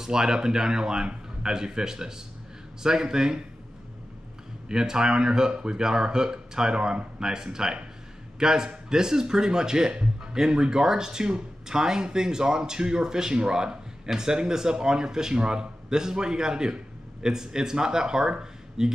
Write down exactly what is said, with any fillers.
slide up and down your line as you fish this. Second thing, you're gonna tie on your hook. We've got our hook tied on nice and tight. Guys, this is pretty much it. In regards to tying things on to your fishing rod and setting this up on your fishing rod, this is what you gotta do. It's, it's not that hard.